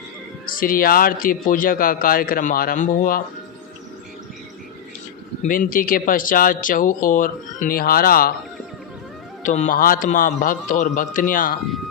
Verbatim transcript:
श्री आरती पूजा का कार्यक्रम आरंभ हुआ। विनती के पश्चात चहु और निहारा तो महात्मा, भक्त और भक्तनियाँ